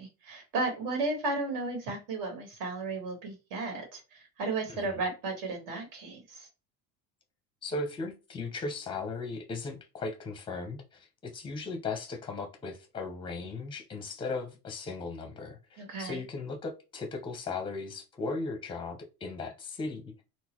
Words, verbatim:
But what if I don't know exactly what my salary will be yet? How do I set a Mhm. rent budget in that case? So if your future salary isn't quite confirmed, it's usually best to come up with a range instead of a single number. So you Okay. can look up typical salaries for your job in that city